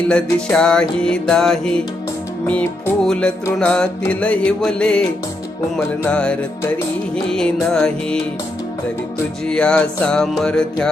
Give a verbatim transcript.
दिशाही दाही मी फूल तृणातील इवले उमलणार तरीही नाही, तरी तुझी या सामर्थ्या